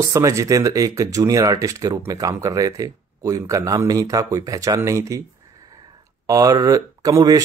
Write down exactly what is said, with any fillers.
उस समय जितेंद्र एक जूनियर आर्टिस्ट के रूप में काम कर रहे थे, कोई उनका नाम नहीं था, कोई पहचान नहीं थी और कमोबेश